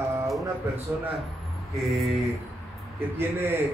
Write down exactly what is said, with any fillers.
a una persona que, que tiene